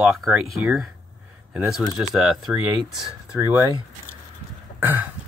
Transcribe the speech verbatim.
block right here, and this was just a three eighths three-way.